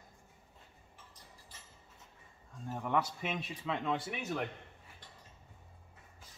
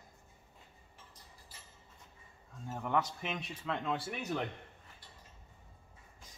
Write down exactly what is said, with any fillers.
And now the last pin should come out nice and easily.